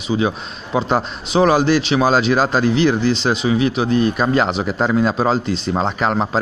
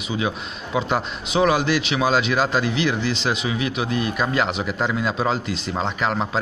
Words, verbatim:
Studio porta solo al decimo alla girata di Virdis su invito di Cambiaso, che termina però altissima. La calma